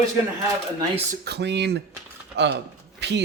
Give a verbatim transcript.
Always gonna have a nice clean uh,